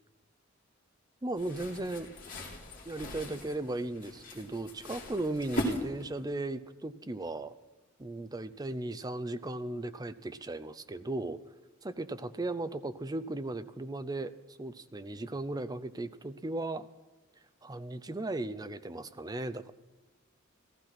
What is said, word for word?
まあもう全然やりたいだけやればいいんですけど、近くの海に電車で行くときは、だいたいに、さんじかんで帰ってきちゃいますけど、さっき言った立山とか九十九里まで車で、そうですね、にじかんぐらいかけて行くときは、半日ぐらい投げてますかね。だから